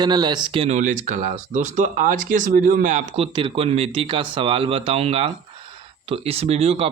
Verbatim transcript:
Channel S के knowledge class. दोस्तों आज के इस वीडियो में आपको त्रिकोणमिति का सवाल बताऊंगा, तो इस वीडियो को